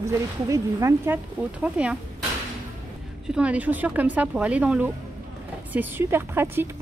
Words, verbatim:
Vous allez trouver du vingt-quatre au trente et un. Ensuite, on a des chaussures comme ça pour aller dans l'eau. C'est super pratique.